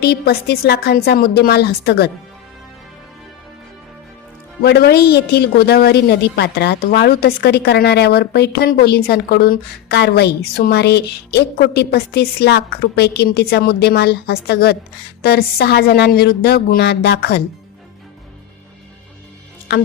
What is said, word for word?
T पस्तीस लाखांचा मुद्देमाल हस्तगत. वडवळी येथील गोदावरी नदी पात्रात वाळू तस्करी करणाऱ्यावर पैठण पोलिसांकडून कारवाई. सुमारे एक कोटी पस्तीस लाख रुपये किमतीचा मुद्देमाल हस्तगत, तर सहा जणांविरुद्ध गुन्हा दाखल.